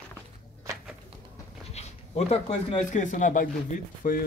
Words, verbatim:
Outra coisa que nós esquecemos na bike do Vitor foi